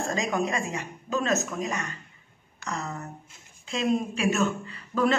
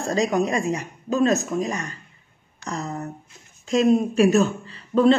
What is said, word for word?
ở đây có nghĩa là gì nhỉ? Bonus có nghĩa là uh, thêm tiền thưởng. Bonus